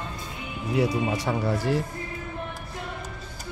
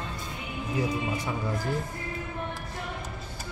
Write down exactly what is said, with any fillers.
위에도 마찬가지.